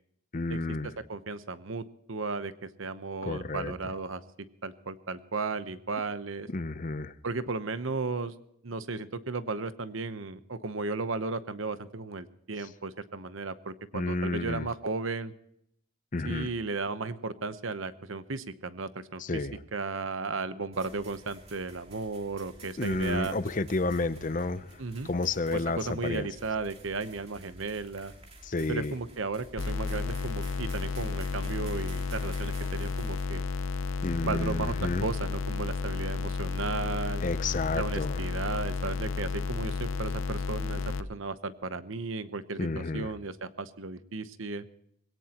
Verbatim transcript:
existe esa Mm, confianza mutua, de que seamos correcto. valorados así tal cual, tal cual, iguales. Ujú. Porque por lo menos, no sé, siento que los valores también, o como yo lo valoro, ha cambiado bastante con el tiempo, de cierta manera, porque cuando tal vez yo era Mm, más joven, ujú. sí le daba más importancia a la cuestión física, ¿no? La atracción Sí. física, al bombardeo constante del amor, o que esa Mm, idea, objetivamente, ¿no? ujú, Cómo se o ven esa las cosa muy apariencias. idealizada de que, ay, mi alma gemela. Pero es Sí. como que ahora que yo soy más grande, es como, y también con el cambio y las relaciones que he tenido, como que valoro más otras Ujú. cosas, ¿no? Como la estabilidad emocional, la Exacto. honestidad, el saber de que así como yo soy para esa persona, esa persona va a estar para mí en cualquier Ujú. situación, ya sea fácil o difícil.